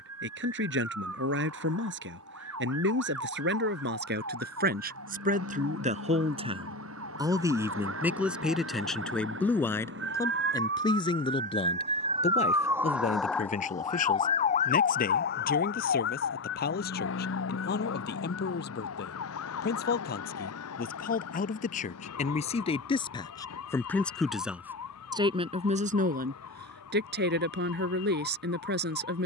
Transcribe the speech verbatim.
a country gentleman arrived from Moscow, and news of the surrender of Moscow to the French spread through the whole town. All the evening, Nicholas paid attention to a blue-eyed, plump, and pleasing little blonde, the wife of one of the provincial officials. Next day, during the service at the palace church in honor of the emperor's birthday, Prince Volkonsky was called out of the church and received a dispatch from Prince Kutuzov. Statement of Missus Nolan, dictated upon her release in the presence of